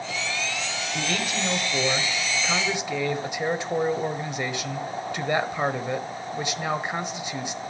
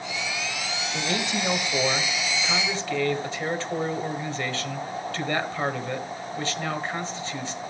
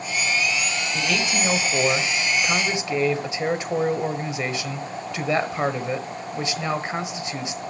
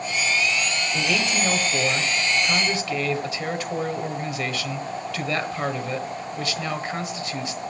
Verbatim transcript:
In eighteen oh four, Congress gave a territorial organization to that part of it which now constitutes